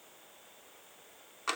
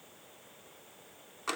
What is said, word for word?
(no speech)